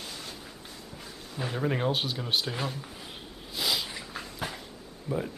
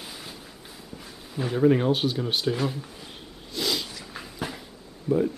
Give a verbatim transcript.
Like everything else is going to stay on. But